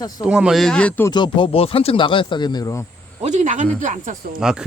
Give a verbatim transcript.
잠깐만 얘 또 저 뭐 산책 나가야 싸겠네 그럼. 어저께 나갔는데도 안 쌌어. 아, 그